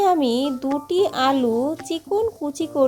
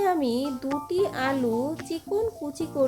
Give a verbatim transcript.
আমি দুটি আলু চিকন কুচি করে